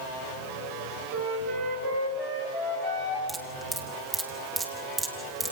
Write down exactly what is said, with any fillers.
(no speech)